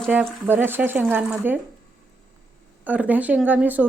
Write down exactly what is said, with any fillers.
त्या बऱ्याचशा शेंगांमध्ये अर्ध्या शेंगा मी सोलून